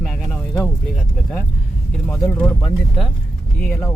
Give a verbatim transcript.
ಮ್ಯಾಗ ನಾವು ಈಗ ಹುಬ್ಳಿಗೆ ಹತ್ಬೇಕು. ಇದು ಮೊದಲು ರೋಡ್ ಬಂದಿತ್ತ, ಈಗೆಲ್ಲ